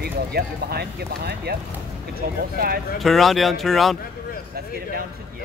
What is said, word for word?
There you go. Yep, get behind, get behind, yep. Control both sides. Turn around, Dan, turn around. Let's get him down to, yeah.